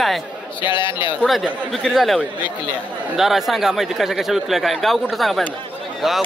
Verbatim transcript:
काय शेळ्या आणल्या कुठं द्या विक्री झाल्या होय विकल्या दारा सांगा माहिती कशा कशा विकल्या काय गाव कुठं सांगा पाहिजे गाव